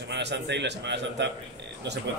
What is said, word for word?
Semana Santa y la Semana Santa eh, no se puede